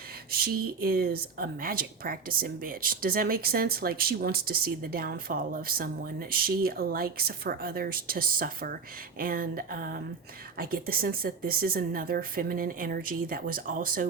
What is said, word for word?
She is a magic practicing bitch. Does that make sense? Like, she wants to see the downfall of someone. She likes for others to suffer. And um, I get the sense that this is another feminine energy that was also